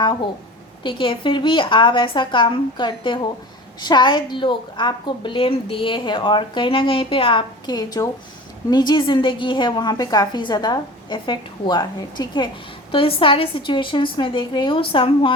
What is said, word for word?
हो, ठीक है, फिर भी आप ऐसा काम करते हो, शायद लोग आपको ब्लेम दिए हैं और कहीं ना कहीं पे आपके जो निजी ज़िंदगी है वहाँ पे काफ़ी ज़्यादा इफ़ेक्ट हुआ है, ठीक है। तो इस सारे सिचुएशंस में देख रही हूँ समवन